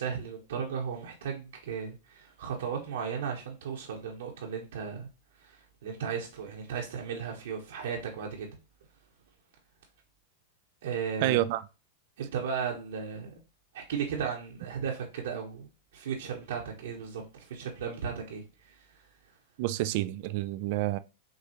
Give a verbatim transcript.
سهل للدرجة، هو محتاج آه، خطوات معينة عشان توصل للنقطة اللي انت اللي انت عايز تو- يعني انت عايز تعملها في في حياتك بعد كده. ايوه آه، فاهم. انت بقى ال- احكي لي كده عن اهدافك كده، او الفيوتشر بتاعتك ايه بالظبط، الفيوتشر بلان بتاعتك ايه؟ بص يا سيدي،